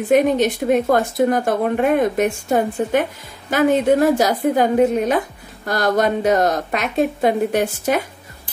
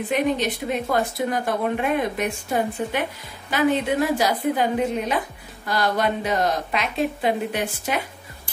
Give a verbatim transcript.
Designing ಎಷ್ಟು ಬೇಕೋ ಅಷ್ಟನ್ನ ತಗೊಂಡ್ರೆ ಬೆಸ್ಟ್ ಅನ್ಸುತ್ತೆ. ನಾನು ಇದನ್ನ ಜಾಸ್ತಿ ತಂದಿರ್ಲಿಲ್ಲ, ಒಂದ್ ಪ್ಯಾಕೆಟ್ ತಂದಿದ್ದೆ ಅಷ್ಟೇ.